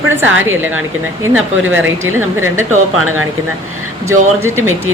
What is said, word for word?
ഇവിടെ സാരിയല്ല കാണിക്കുന്നത്. ഇന്നപ്പോൾ ഒരു വെറൈറ്റിയിൽ നമുക്ക് രണ്ട് ടോപ്പാണ് കാണിക്കുന്നത്. Georgette material